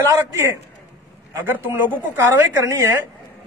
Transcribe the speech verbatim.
चला रखी है। अगर तुम लोगों को कार्रवाई करनी है